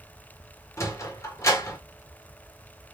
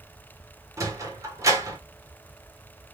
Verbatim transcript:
(no speech)